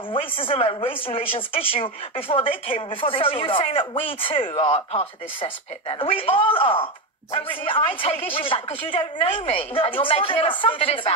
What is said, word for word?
racism and race relations issue before they came, before they so showed up. So you're saying that we too are part of this cesspit then? We all are. And we, See, I take issue with that because you don't know me, no, and you're making an assumption about